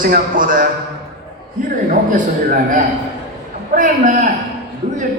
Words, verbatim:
Singapore heroine okay சொல்லிடுறாங்க. அப்புறம் என்ன